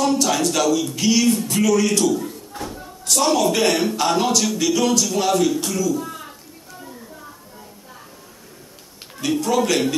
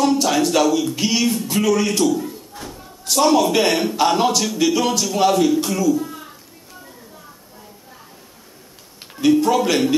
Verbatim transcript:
sometimes that we give glory to. Some of them are not, they don't even have a clue. The problem